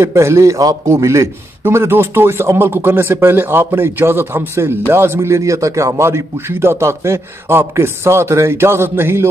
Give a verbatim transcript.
पहले आपको मिले। तो मेरे दोस्तों, इस अमल को करने से पहले आपने इजाजत हमसे लाजमी लेनी है ताकि हमारी पोशीदा ताकतें आपके साथ रहें। इजाजत नहीं लो